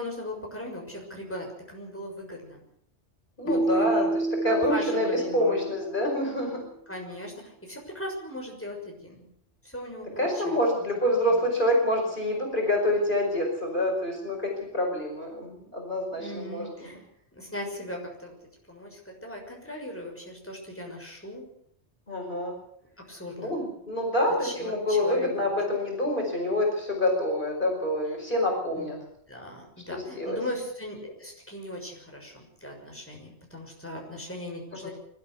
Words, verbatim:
Нужно было покормить, но вообще как ребенок, это кому было выгодно? Ну Вот, да, то есть такая вынужденная ухаживали его. беспомощность, да? Конечно. И все прекрасно может делать один. Все у него Да, конечно, получилось. может. Любой взрослый человек может себе еду приготовить и одеться, да, то есть, ну какие проблемы? Однозначно Мгм. можно. Снять с себя как-то вот эти полномочия, сказать, давай, контролируй вообще то, что я ношу. Ага. Абсурдно. Ну ну да, то есть Зачем ему это было выгодно человеку? об этом не думать, у него это все готовое, да, было, и все напомнят, Да, что да. Но сделать. думаю, все таки не очень хорошо для отношений, потому что отношения не должны